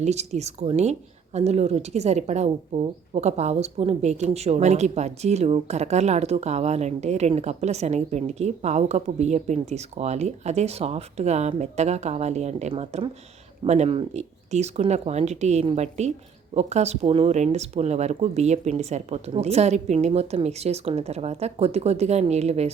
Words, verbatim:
పల్లిచి తీసుకొని అందులో రుచికి సరిపడా ఉప్పు, ఒక పావు స్పూను బేకింగ్ సోడా. మనకి బజ్జీలు కరకరలాడుతూ కావాలంటే రెండు కప్పుల శనగపిండికి పావు కప్పు బియ్యం పిండి తీసుకోవాలి. అదే సాఫ్ట్గా మెత్తగా కావాలి అంటే మాత్రం మనం తీసుకున్న క్వాంటిటీని బట్టి ఒక స్పూను రెండు స్పూన్ల వరకు బియ్యం పిండి సరిపోతుంది. ఒకసారి పిండి మొత్తం మిక్స్ చేసుకున్న తర్వాత కొద్ది కొద్దిగా నీళ్లు వేసి